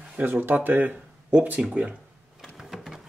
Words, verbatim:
rezultate obțin cu el.